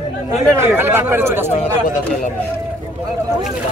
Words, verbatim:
খালি বাদ করে